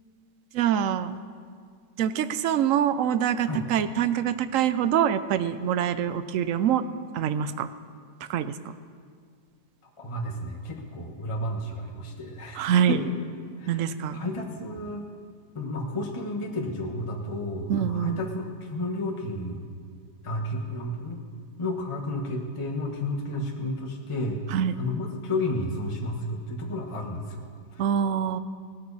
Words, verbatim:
じゃあ、じゃあお客さんのオーダーがはい。高い、単価が高いほど、やっぱりもらえるお給料も上がりますか？高いですか？ここがですね、結構裏話がありまして、はい。何ですか？配達、まあ、公式に出てる情報だと、うんうん。配達の基本料金、あ、きの価格の決定の基本的な仕組みとして、はい。あのまず距離に依存しますよっていうところがあるんですよ。ああ。